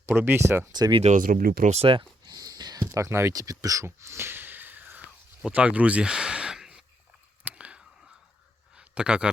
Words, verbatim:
пробігся, це відео зроблю про все. Так навіть і підпишу. Отак, друзі. Така картина.